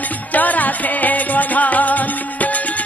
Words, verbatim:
চরাতে গধন